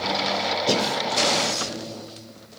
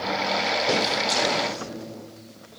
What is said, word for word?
(no speech)